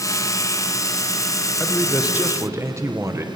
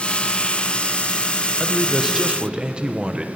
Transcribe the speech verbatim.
I believe that's just what Auntie wanted.